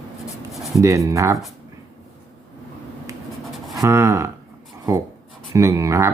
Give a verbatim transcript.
เด่นนะครับห้า หก หนึ่งนะครับ